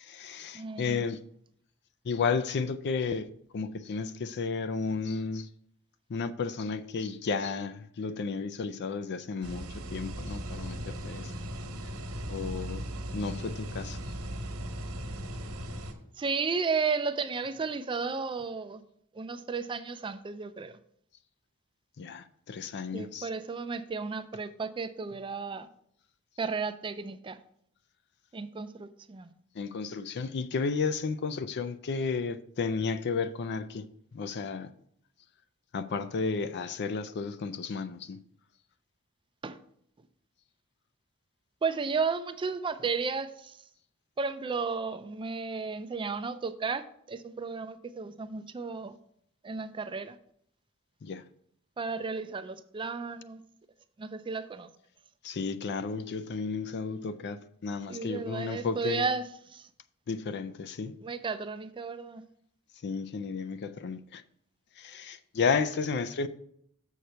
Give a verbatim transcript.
Mm, Eh, Igual siento que como que tienes que ser un, una persona que ya lo tenía visualizado desde hace mucho tiempo, ¿no? Para meterte a eso. O no fue tu caso. sí, eh, lo tenía visualizado unos tres años antes, yo creo. Ya, tres Sí, por años. eso me metí a una prepa que tuviera carrera técnica en construcción. En construcción. ¿Y qué veías en construcción que tenía que ver con Arki? O sea, aparte de hacer las cosas con tus manos, ¿no? Pues he llevado muchas materias, por ejemplo, me enseñaron AutoCAD, es un programa que se usa mucho en la carrera Ya. para realizar los planos, y así. No sé si la conoces. Sí, claro, yo también he usado AutoCAD, nada más que Sí, yo con un ¿verdad? enfoque Estudias diferente, sí. mecatrónica, ¿verdad? Sí, ingeniería mecatrónica. Ya este semestre